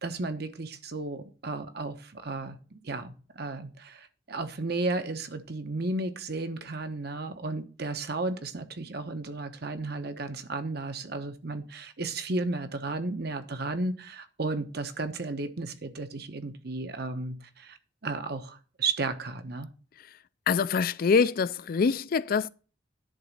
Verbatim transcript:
dass man wirklich so, äh, auf, äh, ja, äh, auf Nähe ist und die Mimik sehen kann, ne? Und der Sound ist natürlich auch in so 'ner kleinen Halle ganz anders. Also, man ist viel mehr dran näher dran und das ganze Erlebnis wird dadurch irgendwie, ähm, äh, auch stärker, ne? Also, verstehe ich das richtig, dass